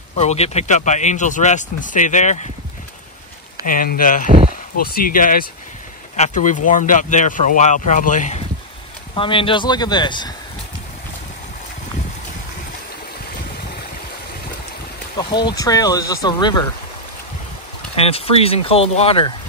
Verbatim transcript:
or we'll get picked up by Angel's Rest and stay there. And uh, we'll see you guys after we've warmed up there for a while, probably. I mean, just look at this. The whole trail is just a river, and it's freezing cold water.